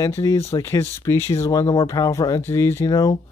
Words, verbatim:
entities. Like his species is one of the more powerful entities, you know?